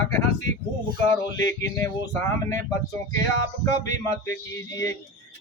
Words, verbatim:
हंसी खूब करो लेकिन वो सामने बच्चों के आप कभी मत कीजिए।